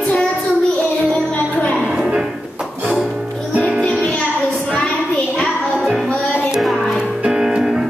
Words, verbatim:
Turned to me and heard my cry. He lifted me out of the slime pit, out of the mud and mire.